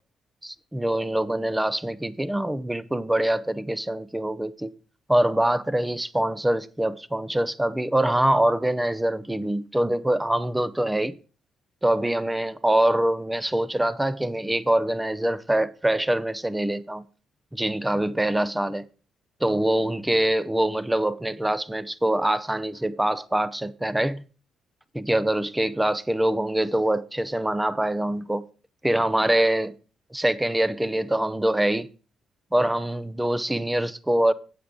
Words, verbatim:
जो इन लोगों ने लास्ट में की थी ना, वो बिल्कुल बढ़िया तरीके से उनकी हो गई थी। और बात रही स्पॉन्सर्स की, अब स्पॉन्सर्स का भी, और हाँ ऑर्गेनाइजर की भी, तो देखो हम दो तो है ही। तो अभी हमें, और मैं सोच रहा था कि मैं एक ऑर्गेनाइजर फ्रेशर में से ले लेता हूँ, जिनका अभी पहला साल है। तो वो उनके, वो मतलब अपने क्लासमेट्स को आसानी से पास पाट सकता है, राइट? क्योंकि अगर उसके क्लास के लोग होंगे तो वो अच्छे से मना पाएगा उनको। फिर हमारे सेकेंड ईयर के लिए तो हम दो है ही, और हम दो सीनियर्स को और